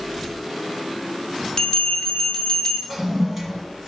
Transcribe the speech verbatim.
(no speech)